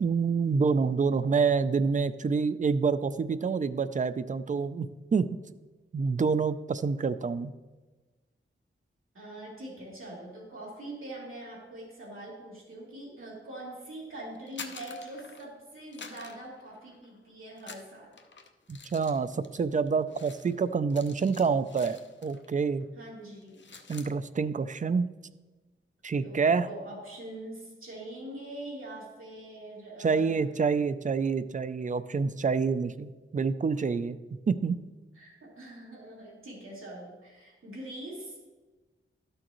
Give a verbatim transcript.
हम्म, दोनों दोनों। मैं दिन में एक्चुअली एक बार कॉफी पीता हूँ और एक बार चाय पीता हूँ, तो दोनों पसंद करता हूँ। अ, ठीक है, चलो तो कॉफी पे मैं आपको एक सवाल पूछती हूँ कि अ, कौन सी कंट्री है जो सबसे ज्यादा कॉफी पीती है हर साल। अच्छा, सबसे ज्यादा कॉफी का कंजम्पशन कहाँ होता है? ओके, हाँ जी। Interesting question. तो ठीक है। आपको ऑप्शंस चाहिएंगे या फिर चाहिए अ, चाहिए चाहिए चाहिए, ऑप्शंस चाहिए मुझे, बिल्कुल चाहिए। ठीक है चलो। ग्रीस,